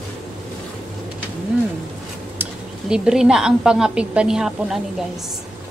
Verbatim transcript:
Mm. Libre na ang pangapig panihapon ani guys.